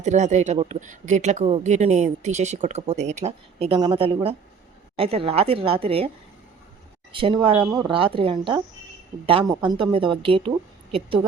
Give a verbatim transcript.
రాత్రి ఇట్లా కొట్టు గేట్లకు గేటుని తీసేసి కొట్టుకపోతే ఎట్లా ఈ గంగమ్మ తల్లి కూడా. అయితే రాత్రి రాత్రే శనివారము రాత్రి అంట డ్యాము పంతొమ్మిదవ గేటు ఎత్తుగా